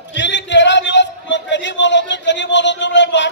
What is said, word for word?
गेली तेरा दिवस कधी बोलवतोय कधी बोलवतोय